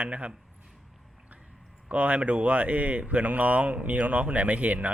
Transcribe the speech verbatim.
นะครับก็ให้มาดูว่าเอ๊ะเผื่อน้องๆมีน้องๆคนไหนไม่เห็นนะ